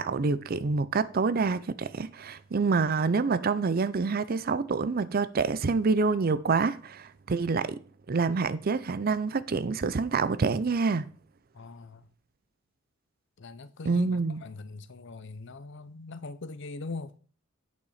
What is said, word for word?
tạo điều kiện một cách tối đa cho trẻ. Nhưng mà nếu mà trong thời gian từ hai tới sáu tuổi mà cho trẻ xem video nhiều quá thì lại làm hạn chế khả năng phát triển sự sáng tạo của trẻ nha. À, là nó cứ Ừ. nhìn vào màn hình xong rồi nó nó không có tư duy đúng không?